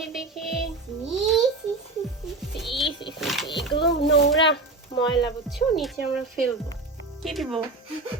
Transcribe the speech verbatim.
দেখি এগুলো নোংরা ময়লা বুঝছো, নিচে আমরা ফেলবো। কি দিব?